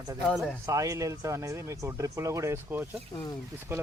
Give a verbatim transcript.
soil health అనేది మీకు drip లో కూడా వేసుకోవచ్చు, ఇసుకలో